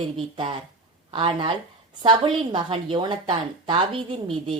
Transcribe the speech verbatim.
தெரிவித்தார். ஆனால் சவுலின் மகன் யோனத்தான் தாவீதின் மீது